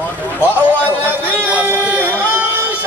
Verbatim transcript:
وهو الذي